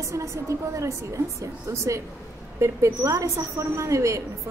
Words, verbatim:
en ese tipo de residencia. Entonces, perpetuar esa forma de ver,